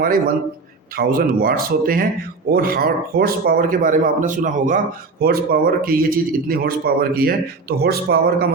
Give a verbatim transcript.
हमारे one thousand watts होते हैं। और हॉर्स पावर के बारे में आपने सुना होगा, हॉर्स पावर कि ये चीज़ इतनी हॉर्स पावर की है। तो हॉर्स पावर का